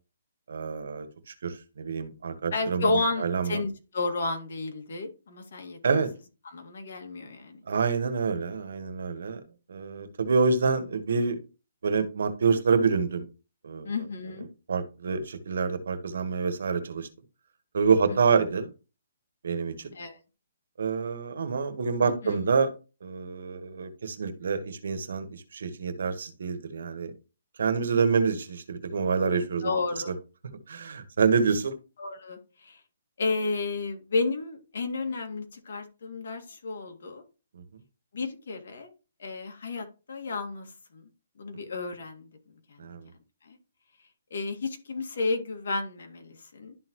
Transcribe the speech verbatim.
Eee, çok şükür, ne bileyim, Belki o arkadaşlarım var, an ailem senin var. için doğru an değildi ama sen Evet. yetersiz anlamına gelmiyor yani. Aynen öyle, aynen öyle. Eee, tabii o yüzden, eee, bir böyle maddi hırslara büründüm. Eee, Hı hı. farklı şekillerde para kazanmaya vesaire çalıştım. Tabii bu Hı hı. hataydı benim için. Evet. Eee, ama bugün Hı hı. baktığımda, eee, kesinlikle hiçbir insan hiçbir şey için yetersiz değildir. Yani kendimize dönmemiz için, işte, birtakım olaylar yaşıyoruz Doğru. açıkçası. Sen ne diyorsun? Doğru. Eee, benim en önemli çıkarttığım ders şu oldu: Hı hı. Bir kere, eee, hayatta yalnızsın. Bunu bir öğren dedim kendi Evet. kendime. Eee, hiç kimseye güvenmemelisin.